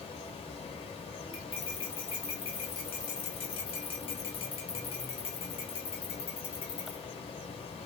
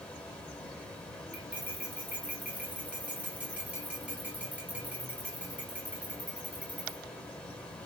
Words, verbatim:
(no speech)